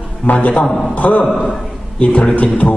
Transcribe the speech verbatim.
มันจะต้องเพิ่มอินเทอร์ลีคินทู